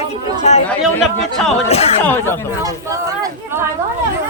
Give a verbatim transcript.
ये उल्टा पीछा हो जाए, पीछा हो जाओ।